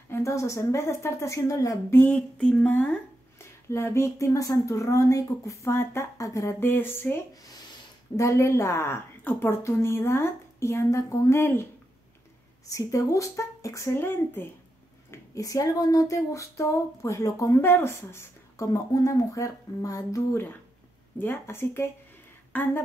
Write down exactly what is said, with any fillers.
Entonces, en vez de estarte haciendo la víctima, la víctima santurrona y cucufata, agradece, dale la oportunidad y anda con él. Si te gusta, excelente. Y si algo no te gustó, pues lo conversas como una mujer madura, ¿ya? Así que anda